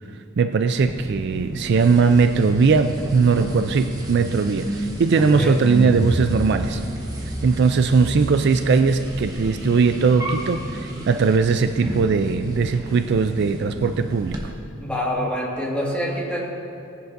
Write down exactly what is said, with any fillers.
Me parece que se llama Metrovía, no recuerdo, sí, Metrovía. Y tenemos otra línea de buses normales. Entonces son cinco o seis calles que te distribuye todo Quito a través de ese tipo de, de circuitos de transporte público. Va, va, va, entiendo. O sea, Quito